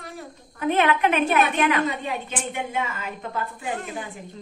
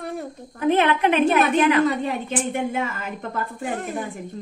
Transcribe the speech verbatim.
നീ ഇളക്കണ്ട, എനിക്ക് മതി അരിക്കാൻ. ഇതെല്ലാം അരിപ്പ പാത്രത്തിൽ അരിക്കതാണ് ശരിക്കും.